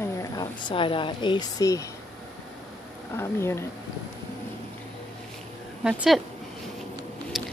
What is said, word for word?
We're outside a A C um, unit. That's it.